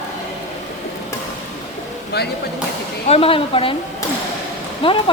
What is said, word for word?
Mahal niyo pa din kasi. Or mahal mo pa rin? Mahal pa